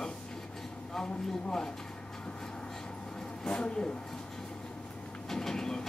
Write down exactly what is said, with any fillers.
I'll have you what? How are you?